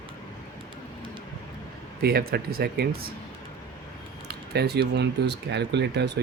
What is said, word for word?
We have thirty seconds. Friends, you won't use calculator, so